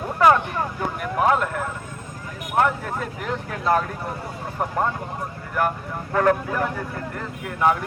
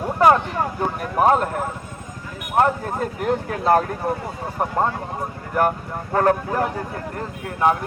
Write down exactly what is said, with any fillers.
छोटा जो नेपाल है, नेपाल जैसे देश के नागरिकों को सम्मान भेजा, कोलंबिया जैसे देश के नागरिक